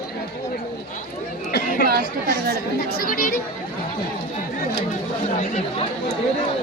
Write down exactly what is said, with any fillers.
last